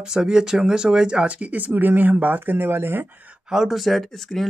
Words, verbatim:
आप सभी अच्छे होंगे। सो गाइज आज की इस वीडियो में हम बात करने वाले हैं हाउ टू सेट स्क्रीन